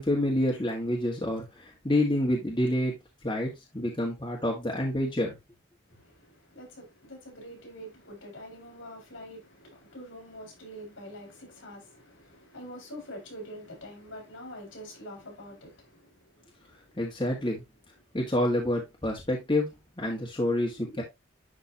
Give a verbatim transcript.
Familiar languages or dealing with delayed flights become part of the adventure. That's a that's a great way to put it. I remember our flight to Rome was delayed by like six hours. I was so frustrated at the time, but now I just laugh about it. Exactly. It's all about perspective and the stories you can